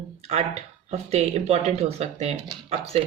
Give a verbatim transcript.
आठ हफ्ते इम्पॉर्टेंट हो सकते हैं आपसे।